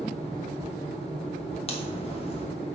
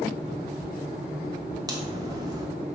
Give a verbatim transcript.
(no speech)